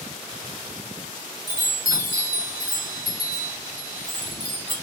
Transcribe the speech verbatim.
(no speech)